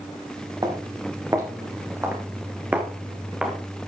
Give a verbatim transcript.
(no speech)